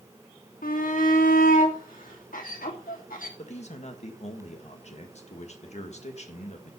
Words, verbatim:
But these are not the only objects to which the jurisdiction of the